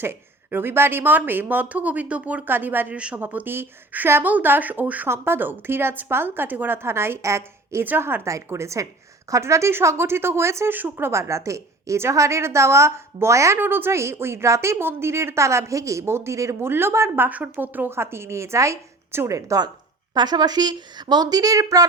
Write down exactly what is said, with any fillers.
রবিবার এই মর্মে মধ্যগোবিন্দপুর কালীবাড়ির সভাপতি শ্যামল দাস ও সম্পাদক ধীরাজ পাল কাটিগড়া থানায় এক এজাহার দায়ের করেছেন। ঘটনাটি সংঘটিত হয়েছে শুক্রবার রাতে। এজাহারের দেওয়া বয়ান অনুযায়ী ওই রাতে মন্দিরের তালা ভেঙে মন্দিরের মূল্যবান বাসনপত্র হাতিয়ে নিয়ে যায় চোরের দল। পাশাপাশি মন্দিরের